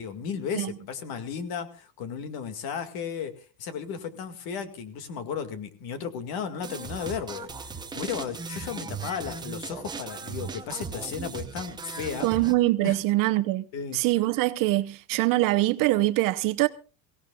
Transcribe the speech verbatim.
digo, mil veces, me Sí. parece más linda, con un lindo mensaje. Esa película fue tan fea que incluso me acuerdo que mi, mi otro cuñado no la terminó de ver, porque, porque cuando yo, yo me tapaba la- los ojos para, digo, que pase esta escena, porque es tan fea. Es muy impresionante. Eh, Sí, vos sabés que yo no la vi, pero vi pedacitos.